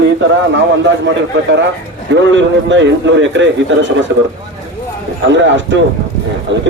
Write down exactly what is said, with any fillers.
ಈ ತರ ನಾವು ಅಂದಾಜು ಮಾಡಿದ ಪ್ರಕಾರ ಏಳ್ನೂರಿಂದ ಎಂಟುನೂರು ಎಕರೆ ಈ ತರ ಸಮಸ್ಯೆ ಬರುತ್ತೆ. ಅಂದ್ರೆ ಅಷ್ಟು ಅದಕ್ಕೆ